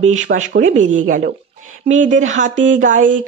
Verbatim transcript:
বেশবাস করে বেরিয়ে গেল। মেয়েদের হাতে গায়ে